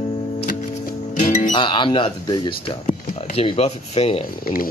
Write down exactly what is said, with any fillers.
I, I'm not the biggest uh, uh, Jimmy Buffett fan in the